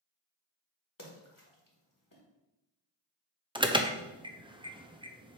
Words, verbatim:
(no speech)